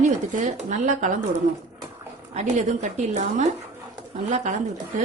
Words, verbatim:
தண்ணி ஊற்றிட்டு நல்லா கலந்து விடணும். அடியில் எதுவும் கட்டி இல்லாமல் நல்லா கலந்து விட்டுட்டு